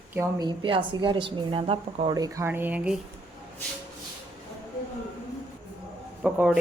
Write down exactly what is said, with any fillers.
ਕਿਉਂ ਮੀਂਹ ਪਿਆ ਸੀਗਾ। ਰਸ਼ਮੀਨਾ ਦਾ ਪਕੌੜੇ ਖਾਣੇ ਹੈਗੇ, ਪਕੌੜੇ